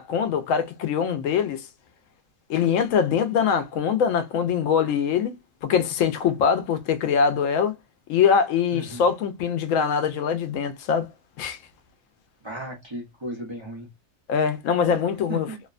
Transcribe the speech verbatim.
Anaconda, o cara que criou um deles, ele entra dentro da Anaconda, a Anaconda engole ele, porque ele se sente culpado por ter criado ela, e, a- e Uhum. solta um pino de granada de lá de dentro, sabe? Ah, que coisa bem ruim. É, não, mas é muito ruim o filme.